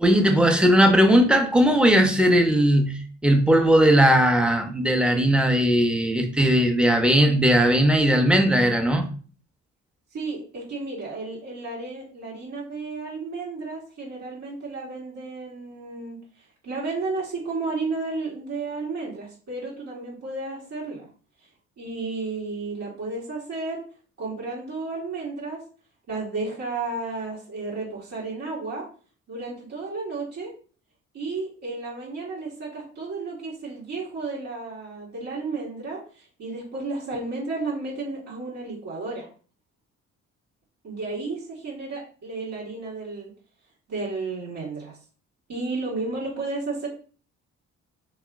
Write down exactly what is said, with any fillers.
Oye, ¿te puedo hacer una pregunta? ¿Cómo voy a hacer el, el polvo de la, de la harina de, este, de, de aven- de avena y de almendra, era, ¿no? Sí, es que mira, el, el are- la harina de almendras generalmente la venden, la venden así como harina de, al- de almendras, pero tú también puedes hacerla. Y la puedes hacer comprando almendras, las dejas eh, reposar en agua durante toda la noche y en la mañana le sacas todo lo que es el yejo de la, de la almendra y después las almendras las meten a una licuadora. Y ahí se genera le- la harina del, de almendras. Y lo mismo lo puedes hacer.